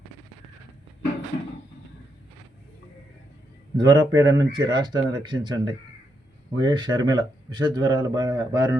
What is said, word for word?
జ్వరపీడ నుంచి రాష్ట్రాన్ని రక్షించండి. వైఎస్ షర్మిల. విష జ్వరాల బారిన